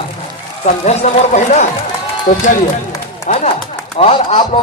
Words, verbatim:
संघर्ष नंबर पहला तो चलिए है ना। और आप लोग